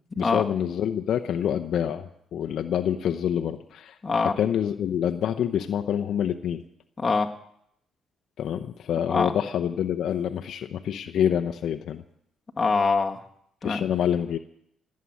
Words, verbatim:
بسبب ان اه. الظل ده كان له اتباع، والاتباع دول في الظل برضه. اه. فكان الز- الاتباع دول بيسمعوا كلامه هما الاثنين. اه. تمام. فهو اه. ضحى بالظل ده، قال لا، مفيش مفيش غير انا سيد هنا، اه. مفيش انا تمام. معلم غيري.